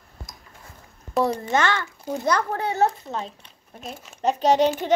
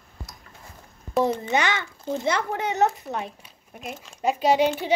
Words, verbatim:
So that, so that's what it looks like. Okay, let's get into the